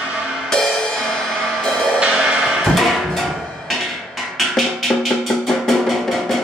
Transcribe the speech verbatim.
(no speech)